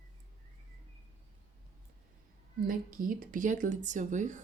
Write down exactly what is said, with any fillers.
Накид п'ять лицьових,